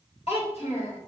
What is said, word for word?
Enter.